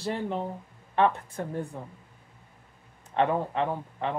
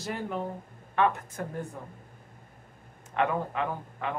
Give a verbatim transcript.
Optimism. I don't, I don't, I don't.